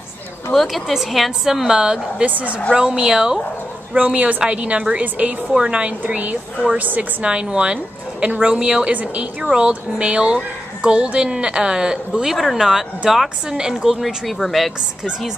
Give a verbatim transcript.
Look at this handsome mug. This is Romeo. Romeo's I D number is A four nine three four six nine one. And Romeo is an eight-year-old male golden, uh, believe it or not, Dachshund and Golden Retriever mix, because he's